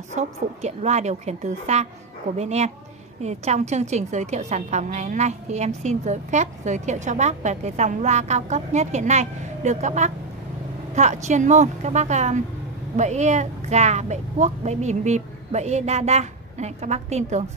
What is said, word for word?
shop phụ kiện loa điều khiển từ xa của bên em. Thì trong chương trình giới thiệu sản phẩm ngày hôm nay thì em xin giới phép giới thiệu cho bác về cái dòng loa cao cấp nhất hiện nay được các bác thợ chuyên môn, các bác um, bẫy gà, bẫy cuốc, bẫy bìm bịp, bẫy đa đa Đấy, các bác tin tưởng